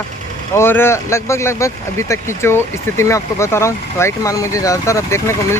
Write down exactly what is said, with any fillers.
और लगभग लगभग अभी तक की जो स्थिति मैं आपको बता रहा हूँ, वाइट माल मुझे ज़्यादातर अब देखने को मिल